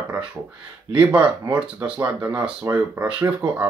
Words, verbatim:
прошу. Либо можете дослать до нас свою прошивку, а